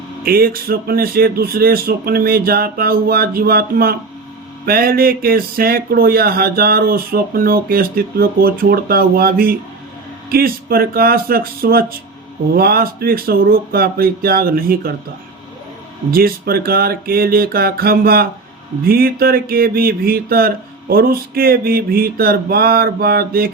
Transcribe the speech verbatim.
एक स्वप्न से दूसरे स्वप्न में जाता हुआ जीवात्मा पहले के सैकड़ों या हजारों स्वप्नों के अस्तित्व को छोड़ता हुआ भी किस प्रकाशक स्वच्छ वास्तविक स्वरूप का परित्याग नहीं करता। जिस प्रकार केले का खंभा भीतर के भी भीतर और उसके भी भीतर बार बार देख